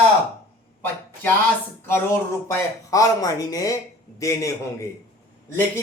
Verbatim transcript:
पचास करोड़ रुपए हर महीने देने होंगे। लेकिन